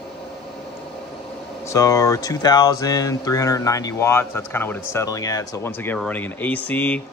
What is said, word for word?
So two thousand three hundred ninety watts, that's kind of what it's settling at. So once again, we're running an A C.